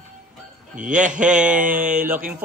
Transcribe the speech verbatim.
Yay! Looking